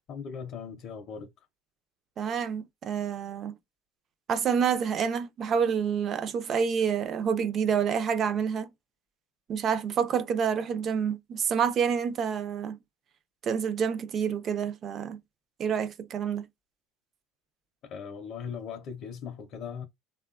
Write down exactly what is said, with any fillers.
الحمد لله تمام. انت ايه اخبارك؟ تمام. آه، حاسه ان انا زهقانه، بحاول اشوف اي هوبي جديده ولا اي حاجه اعملها. مش عارفه، بفكر كده اروح الجيم، بس سمعت يعني ان انت تنزل جيم كتير وكده، ف ايه رايك في الكلام ده؟ آه والله لو وقتك يسمح وكده.